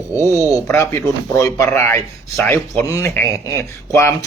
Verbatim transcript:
โอ้พระพิรุณโปรยประหลายสายฝนแห่งความ